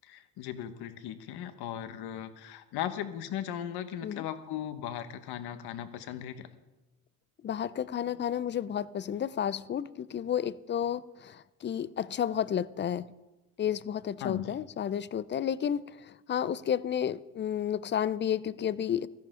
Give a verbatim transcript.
जी, बिल्कुल ठीक है और मैं आपसे पूछना चाहूँगा कि हुँ। मतलब आपको बाहर का खाना खाना पसंद है क्या? बाहर का खाना खाना मुझे बहुत पसंद है, फ़ास्ट फ़ूड क्योंकि वो एक तो कि अच्छा बहुत लगता है, टेस्ट बहुत अच्छा हाँ होता जी। है, स्वादिष्ट होता है, लेकिन हाँ, उसके अपने उम, नुकसान भी है क्योंकि अभी